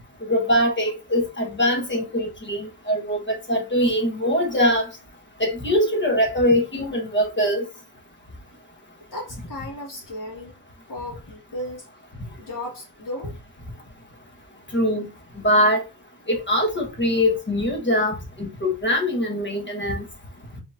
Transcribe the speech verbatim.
Robotics is advancing quickly. Uh, robots are doing more jobs that used to require human workers. That's kind of scary for people's jobs, though. True, but it also creates new jobs in programming and maintenance.